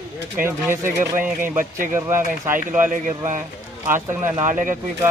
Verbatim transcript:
कहीं भैंसे गिर रही हैं, कहीं बच्चे गिर रहे हैं, कहीं साइकिल वाले गिर रहे हैं। आज तक ना नाले का कोई